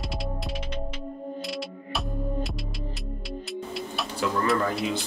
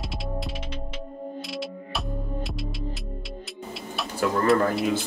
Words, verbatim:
So remember, I use